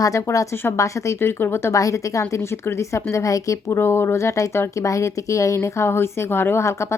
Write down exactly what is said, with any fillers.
ভাজা পোড়া আছে সব বাসাতেই তৈরি করবো, তো বাইরে থেকে আনতে নিষেধ করে দিচ্ছে আপনাদের ভাইকে। পুরো রোজাটাই তো আর কি বাইরে থেকেই এনে খাওয়া হয়েছে, ঘরেও হালকা